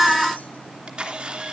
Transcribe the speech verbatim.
(no speech)